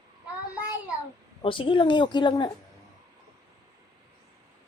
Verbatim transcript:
O sige lang eh, okay lang na.